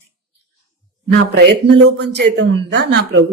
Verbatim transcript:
నా ప్రయత్న లోపం చేత ఉందా, నా ప్రభు